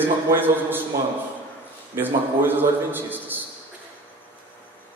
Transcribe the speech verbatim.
Mesma coisa aos muçulmanos, mesma coisa aos adventistas.